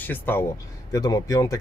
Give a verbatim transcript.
się stało. Wiadomo, piątek